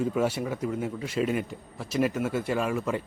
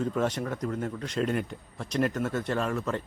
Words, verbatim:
സൂര്യപ്രകാശം കടത്തി വിടുന്നതിനെ കൊണ്ട് ഷെയ്ഡ് നെറ്റ്, പച്ച നെറ്റ് എന്നൊക്കെ ചില ആളുകൾ പറയും.